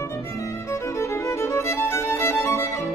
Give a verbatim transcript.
(no speech)